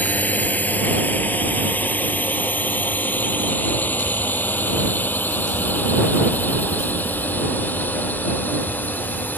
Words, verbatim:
(no speech)